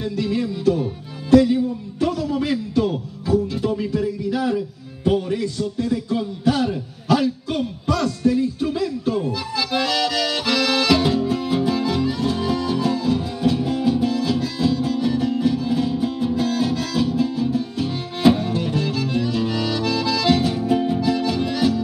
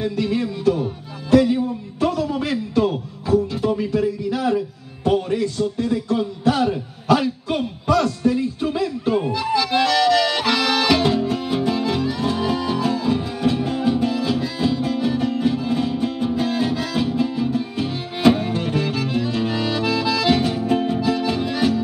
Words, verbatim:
Entendimiento, te llevo en todo momento junto a mi peregrinar, por eso te he de contar al compás del instrumento.